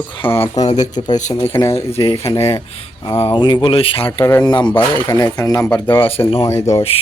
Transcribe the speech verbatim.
আপনারা দেখতে পাচ্ছেন এখানে যে এখানে উনি বলে শার্টারের নাম্বার এখানে এখানে নাম্বার দেওয়া আছে নয় দশ।